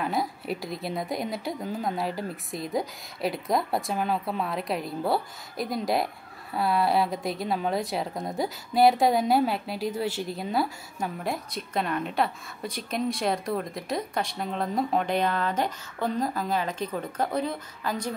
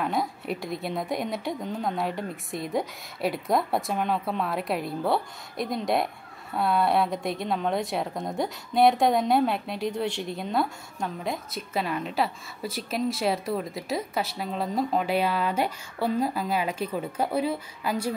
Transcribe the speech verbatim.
ആണ് ഇട്ടിരിക്കുന്നത്. എന്നിട്ട് ഇതൊന്ന് നന്നായിട്ട് മിക്സ് ചെയ്ത് എടുക്കുക. പച്ചമണമൊക്കെ മാറി കഴിയുമ്പോൾ ഇതിൻ്റെ അകത്തേക്ക് നമ്മൾ ചേർക്കുന്നത് നേരത്തെ തന്നെ മാഗ്നേറ്റ് ചെയ്ത് വെച്ചിരിക്കുന്ന നമ്മുടെ ചിക്കനാണ് കേട്ടോ. അപ്പോൾ ചിക്കൻ ചേർത്ത് കൊടുത്തിട്ട് കഷ്ണങ്ങളൊന്നും ഉടയാതെ ഒന്ന് അങ്ങ് ഇളക്കി കൊടുക്കുക. ഒരു അഞ്ച്